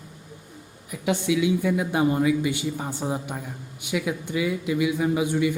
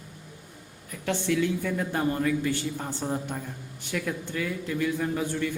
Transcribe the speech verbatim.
একটা সিলিং ফ্যানের দাম অনেক বেশি, পাঁচ হাজার টাকা। সেক্ষেত্রে টেবিল ফ্যান বা জুড়ি